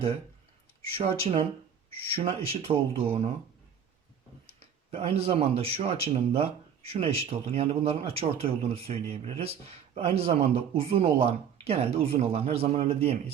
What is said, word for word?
de şu açının şuna eşit olduğunu ve aynı zamanda şu açının da şuna eşit olduğunu, yani bunların açıortay olduğunu söyleyebiliriz. Ve aynı zamanda uzun olan, genelde uzun olan, her zaman öyle diyemeyiz.